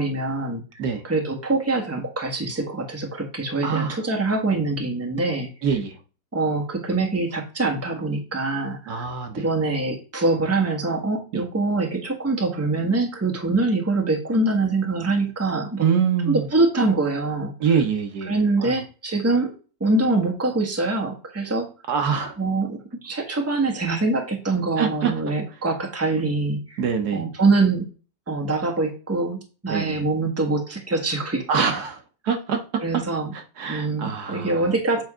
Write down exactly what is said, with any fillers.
이면 네. 그래도 포기하지 않고 갈 수 있을 것 같아서 그렇게 저에 대한 아. 투자를 하고 있는 게 있는데 예예. 어 그 금액이 작지 않다 보니까 아 네. 이번에 부업을 하면서 '어 예. 요거 이렇게 쪼끔 더 벌면은 그 돈을 이거를 메꾼다.'는 생각을 하니까 뭐 좀 더 음. 뿌듯한 거예요. 예예예. 아유. 그랬는데 지금 운동을 못 가고 있어요. 그래서 아. 어 체 초반에 제가 생각했던 거에 것과 달리 어 네네. 돈은 어 나가고 있고 나의 네네. 몸은 또 못 지켜주고 있고 그래서 음 이게 아. 어디까지